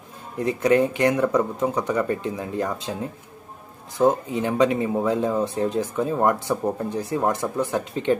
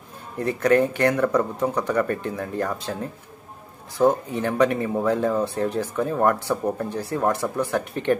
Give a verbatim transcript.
ఇది కేంద్ర ప్రభుత్వం కొత్తగా పెట్టిందండి ఈ ఆప్షన్ని. సో ఈ నెంబర్ని మీ మొబైల్లో సేవ్ చేసుకొని వాట్సాప్ ఓపెన్ చేసి వాట్సాప్లో సర్టిఫికేట్